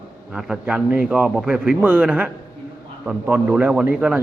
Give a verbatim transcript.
หัศจรรย์นี่ก็ประเภทฝีมือนะฮะต้นๆดูแล้ววันนี้ก็น่า